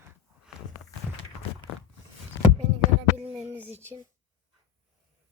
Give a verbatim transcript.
Beni görebilmeniz için